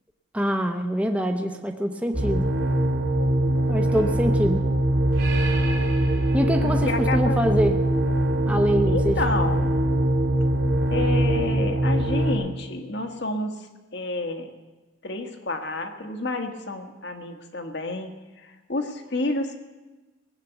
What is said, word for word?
Ah, é verdade, isso faz todo sentido. Faz todo sentido. E o que que E vocês costumam acaba. fazer além de vocês? Então, é, a gente, nós somos é, três, quatro, os maridos são amigos também, os filhos